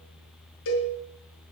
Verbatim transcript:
(no speech)